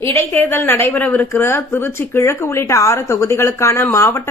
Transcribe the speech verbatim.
இடைத்தேர்தல் நடைபெறவிருக்கிற திருச்சி கிழக்கு உள்ளிட்ட ஆறு தொகுதிகளுக்கான மாவட்ட